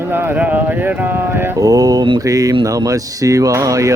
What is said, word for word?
നാരായണായ. ഓം ഹ്രീം നമഃ ശിവായ.